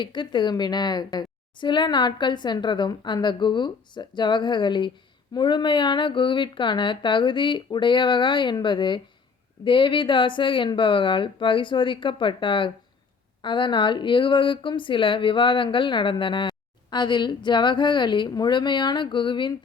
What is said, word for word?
திரும்பினர். சில நாட்கள் சென்றதும் அந்த குரு ஜவஹர்லி முழுமையான குருவிற்கான தகுதி உடையவரா என்பது தேவிதாசர் என்பவரால் பரிசோதிக்கப்பட்டார். அதனால் இருவருக்கும் சில விவாதங்கள் நடந்தன. அதில் ஜவஹர்லி முழுமையான குருவின்